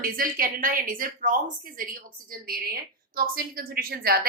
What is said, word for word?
nasal cannula या nasal prongs के जरिए ऑक्सीजन दे रहे हैं तो ऑक्सीजन कंसंट्रेशन ज्यादा